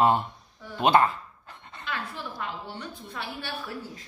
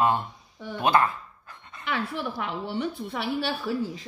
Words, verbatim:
啊，呃、多大？按说的话，我们祖上应该和你是。